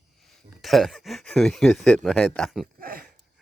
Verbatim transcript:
มีเสร็จมาให้ตังค์